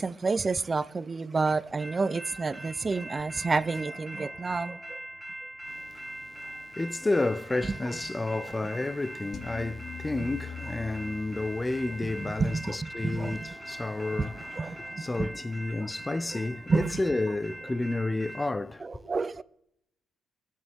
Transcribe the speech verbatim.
Some places locally, but I know it's not the same as having it in Vietnam. It's the freshness of uh, everything, I think, and the way they balance the sweet, sour, salty, and spicy. It's a culinary art.